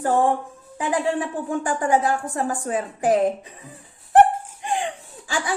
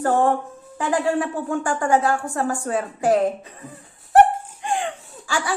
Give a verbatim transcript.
So, talagang napupunta talaga ako sa maswerte. At ang